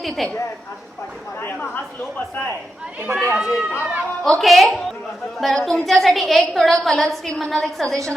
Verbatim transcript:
तिथे हा स्लोप असा आहे ओके बरं तुमच्यासाठी एक थोडा कलर स्कीम मधनं एक सजेशन